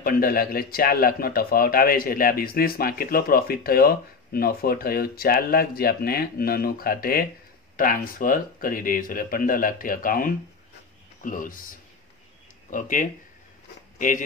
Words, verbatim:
पंदर लाख એટલે चार लाख નો તફાવત આવે છે। એટલે આ બિઝનેસમાં કેટલો પ્રોફિટ થયો? નફો થયો चार लाख, જે આપણે નનુ ખાતે ટ્રાન્સફર કરી દઈશું। એટલે पंदर लाख થી અકાઉન્ટ ક્લોઝ। ઓકે।